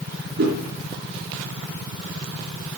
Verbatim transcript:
(no speech)